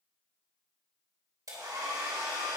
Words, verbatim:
(no speech)